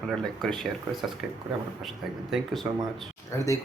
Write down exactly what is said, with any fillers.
আপনারা লাইক করে শেয়ার করে সাবস্ক্রাইব করে আমার পাশে থাকবেন। Thank you so much. আর দেখুন